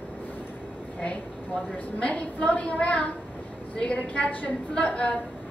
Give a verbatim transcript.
Okay, well there's many floating around, so you're going to catch and float, uh,